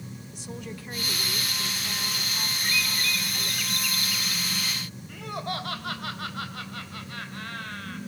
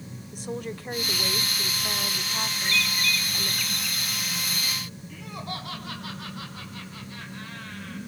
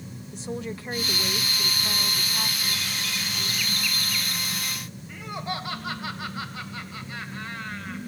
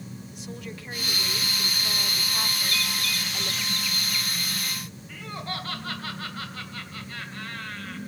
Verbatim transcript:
The soldier carried the weight to the trail of the castle, and the